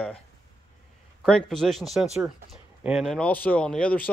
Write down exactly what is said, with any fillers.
uh, crank position sensor. And then also on the other side,